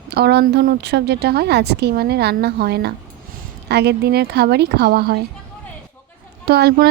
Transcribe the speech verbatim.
অরন্ধন উৎসব যেটা হয় আজকেই মানে রান্না হয় না, আগের দিনের খাবারই খাওয়া হয়। তো আলপনা